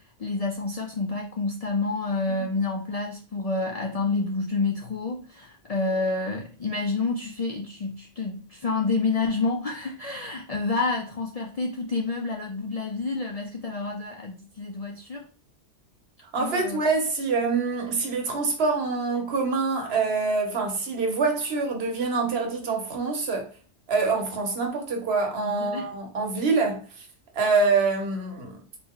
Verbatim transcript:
Les ascenseurs sont pas constamment euh, mis en place pour euh, atteindre les bouches de métro. Euh, imaginons tu fais, tu, tu te, tu fais un déménagement, va transporter tous tes meubles à l'autre bout de la ville parce que tu n'as pas le droit de- d'utiliser de voiture. En fait, Euh, ouais, si, euh, si les transports en commun, euh, enfin, si les voitures deviennent interdites en France, euh, en France, n'importe quoi, en, en ville, euh,